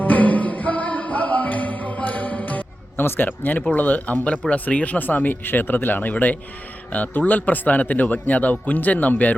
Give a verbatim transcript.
നമസ്കാരം. ഞാനിപ്പോൾ ഉള്ളത് അമ്പലപ്പുഴ ശ്രീകൃഷ്ണസ്വാമി ക്ഷേത്രത്തിലാണ്. ഇവിടെ തുള്ളൽ പ്രസ്ഥാനത്തിൻ്റെ ഉപജ്ഞാതാവ് കുഞ്ചൻ നമ്പ്യാർ